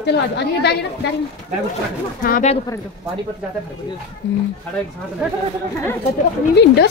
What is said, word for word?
चलो आज आज ये बैग है ना, बैग बैग ऊपर रख दो। हाँ बैग ऊपर रख दो। पानी पत जाता है। खड़ा एक साथ विंडो